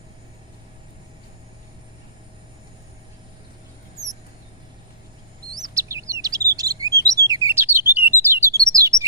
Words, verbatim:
(no speech)